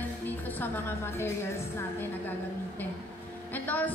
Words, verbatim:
dito sa mga materials natin na gagamitin. And also,